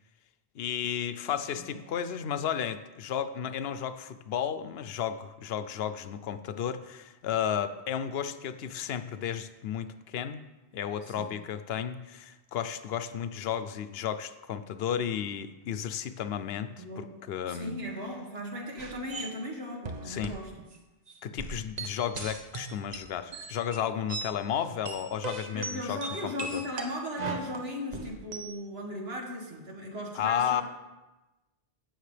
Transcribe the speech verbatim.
E faço esse tipo de coisas, mas olhem, jogo, eu não jogo futebol, mas jogo, jogo jogos no computador. Ah, é um gosto que eu tive sempre desde muito pequeno, é outro hobby que eu tenho. Gosto, gosto muito de jogos e de jogos de computador e exercita-me a mente, Boa. porque Sim, é bom, faz bem. Eu também, eu também jogo, também sim. gosto. Que tipos de jogos é que costumas jogar? Jogas algum no telemóvel ou, ou jogas mesmo Eu jogos jogo, no eu jogo no computador? telemóvel aqueles joguinhos tipo Angry Birds e assim, também gosto de jogar assim. Ah,